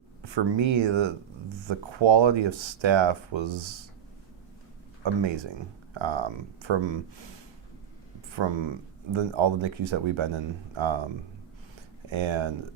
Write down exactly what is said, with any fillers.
For me, the, the quality of staff was amazing. Um, from from the, all the N I C Us that we've been in. Um, and